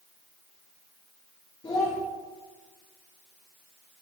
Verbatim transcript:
Yes.